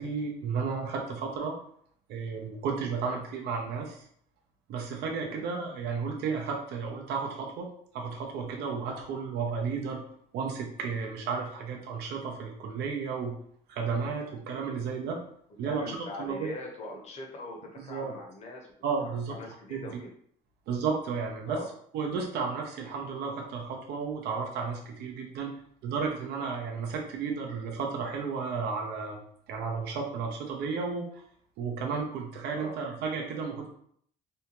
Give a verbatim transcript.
إن أنا خدت فترة آآ ما كنتش باتعامل كتير مع الناس، بس فجأة كده يعني قُلت إيه أخدت قُلت هاخد خطوة، هاخد خطوة كده وهادخل وأبقى leader وأمسك مش عارف حاجات أنشطة في الكلية وخدمات والكلام اللي زي ده، اللي هي وتعمل الأنشطة الطلابية. فعاليات وأنشطة وتتفاعل مع بالضبط. الناس آه وتتعرف على بالضبط ناس الحاجات جديدة دي. وكده. بالضبط يعني، آه. بس ودوست على نفسي الحمد لله وخدت الخطوة واتعرّفت على ناس كتير جدًا، لدرجة إن أنا يعني مسكت leader لفترة حلوة على يعني على نشاط من الأنشطة ديّة و وكمان كنت تخيّل أنت آه. فجأة كده ما كنت